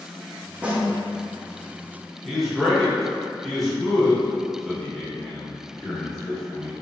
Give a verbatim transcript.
He is great. He is good, said the ape man, peering faithfully